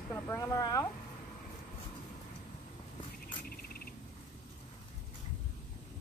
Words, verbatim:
Just gonna bring them around.